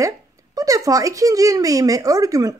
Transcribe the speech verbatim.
Bu defa ikinci ilmeğimi örgümün